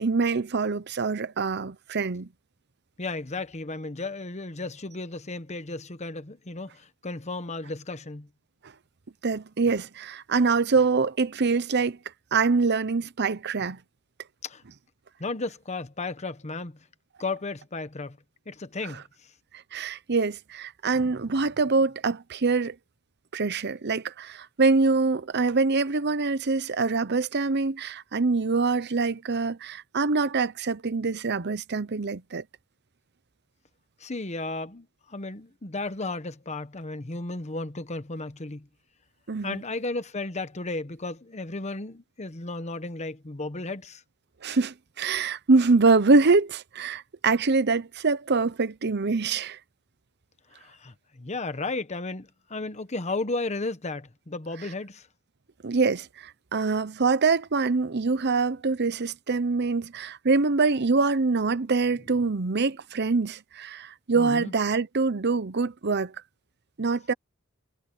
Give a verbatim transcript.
email follow-ups or uh, friend. Yeah, exactly. I mean, ju- just to be on the same page, just to kind of, you know, confirm our discussion. That yes, and also it feels like I'm learning spycraft. Not just ca- spycraft, ma'am, corporate spycraft. It's a thing. Yes, and what about a peer pressure? Like when you uh, when everyone else is uh, rubber stamping and you are like, uh, I'm not accepting this rubber stamping like that. See, uh, I mean, that's the hardest part. I mean, humans want to confirm actually. And I kind of felt that today because everyone is no- nodding like bobbleheads. Bubbleheads. Actually, that's a perfect image. Yeah, right. I mean, I mean, okay, how do I resist that? The bobbleheads? Yes. Uh, for that one, you have to resist them means remember you are not there to make friends. You are Mm-hmm. there to do good work, not